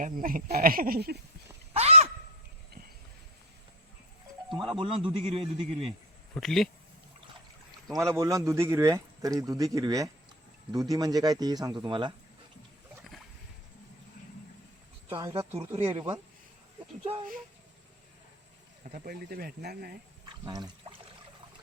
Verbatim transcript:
नाही काय तुम्हाला बोललो ना दुधी किरवी दुधी किरवी कुठली तुम्हाला बोललो ना दुधी किरवी तर ही दुधी किरवी आहे. दुधी म्हणजे काय तेही सांगतो तुम्हाला. चायला तुरतुरी आली पण तुझ्या आता पहिली ते भेटणार नाही नाही नाही